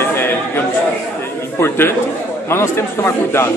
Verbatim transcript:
é, digamos, é importante, mas nós temos que tomar cuidado.